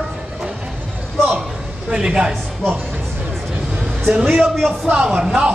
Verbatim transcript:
Look, really guys, look. It's a little bit of flour, now